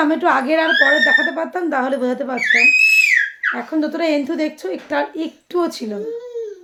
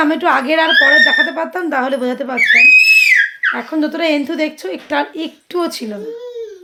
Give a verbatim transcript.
আমি একটু আগের আর পরে দেখাতে পারতাম, তাহলে বোঝাতে পারতাম। এখন যতটা এন্থু দেখছো একটু একটুও ছিল না।